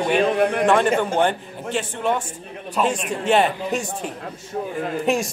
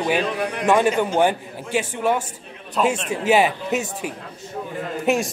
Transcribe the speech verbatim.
win. Nine of them won, and guess who lost? His team. Yeah, his team. His